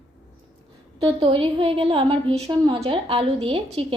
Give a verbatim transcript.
তো তৈরি হয়ে গেল আমার ভীষণ মজার আলু দিয়ে চিকেন।